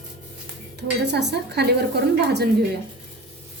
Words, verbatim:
थोडंसं असं खालीवर करून भाजून घेऊया.